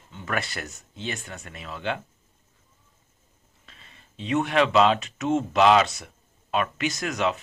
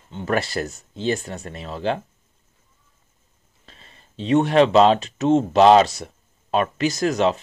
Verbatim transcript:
brushes. ये इस तरह से नहीं होगा. You have bought two bars or pieces of